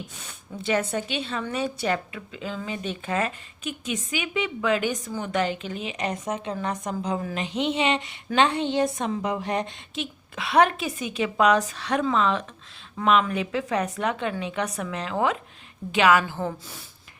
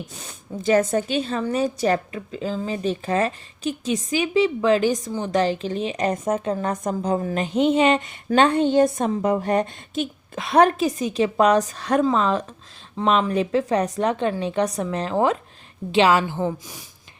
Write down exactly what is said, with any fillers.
जैसा कि हमने चैप्टर में देखा है कि किसी भी बड़े समुदाय के लिए ऐसा करना संभव नहीं है, ना ही यह संभव है कि हर किसी के पास हर मा, मामले पे फैसला करने का समय और ज्ञान हो।